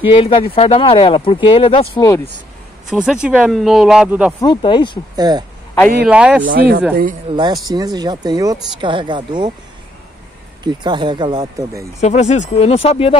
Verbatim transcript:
que ele tá de farda amarela, porque ele é das flores. Se você tiver no lado da fruta, é isso? É. Aí é, lá é lá cinza. Tem, lá é cinza, já tem outros carregadores que carrega lá também. Seu Francisco, eu não sabia da